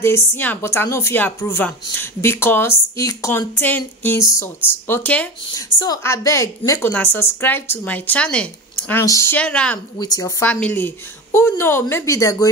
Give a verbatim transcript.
they see am, but I no fit approve am because e contain insults. Okay, so abeg make una subscribe to my channel and share am with your family. Who know, maybe they go